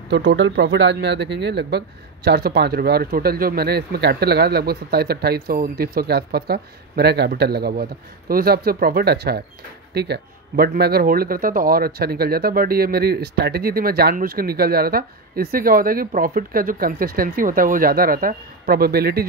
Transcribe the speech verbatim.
तो total profit आज मेरा देखेंगे लगभग चार सौ पाँच रुपये, और टोटल जो मैंने इसमें कैपिटल लगाया लगभग सत्ताईस अट्ठाईस सौ उनतीस सौ के आसपास का मेरा कैपिटल लगा हुआ था। तो उस हिसाब से प्रॉफिट अच्छा है, ठीक है। बट मैं अगर होल्ड करता तो और अच्छा निकल जाता, बट ये मेरी स्ट्रैटेजी थी, मैं जानबूझ के निकल जा रहा था। इससे क्या होता है कि प्रॉफिट का जो कंसिस्टेंसी होता है वो ज़्यादा रहता है, प्रोबेबिलिटी